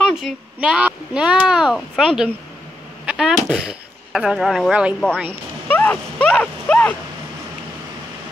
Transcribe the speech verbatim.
Aren't you? No. No. Found him. Uh, That's really boring.